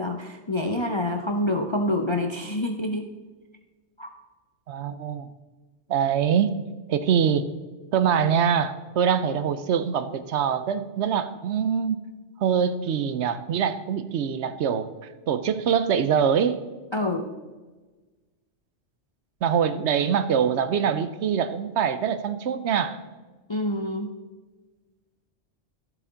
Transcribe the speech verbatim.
Ờ, nhảy hay là không được không được rồi này thì À, đấy, thế thì cơ mà nha, tôi đang thấy là hồi xưa cũng có một cái trò rất rất là ừm, hơi kỳ nhở, nghĩ lại cũng bị kỳ là kiểu tổ chức các lớp dạy giờ ấy, ừ. mà hồi đấy mà kiểu giáo viên nào đi thi là cũng phải rất là chăm chút nha. Ừ.